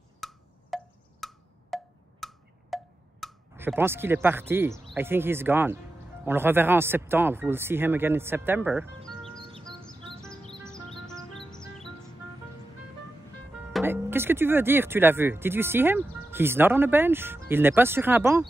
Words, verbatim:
Je pense qu'il est parti. I think he's gone. On le reverra en septembre. We'll see him again in September. Mais qu'est-ce que tu veux dire, tu l'as vu? Did you see him? He's not on a bench. Il n'est pas sur un banc.